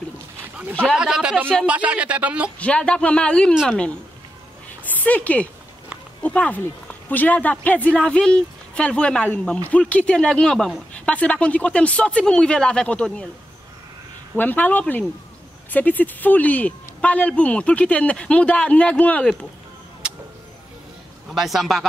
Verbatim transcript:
Géralda prend Marim non même. Si que ou pas vle pour Géralda perdre la ville, faire voir Marim bam pour quitter nèg moi bam parce que par contre qui côté me sorti pour m'river là avec Antoniel. Ouais me parle plus. C'est petite folie, parler pour moi pour quitter mouda nèg moi repos. Ba ça me pas